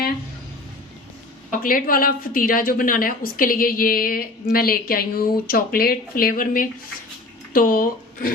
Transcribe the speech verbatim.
Chocolate वाला फतीरा जो बनाना है उसके लिए ये मैं लेके आई हूँ चॉकलेट फ्लेवर में। तो